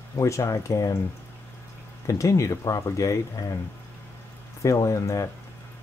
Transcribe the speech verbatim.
which I can continue to propagate and fill in that